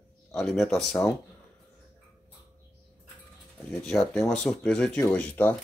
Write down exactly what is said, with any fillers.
alimentação. A gente já tem uma surpresa de hoje, tá?